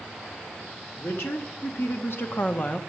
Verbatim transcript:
Richard?" repeated Mister Carlyle.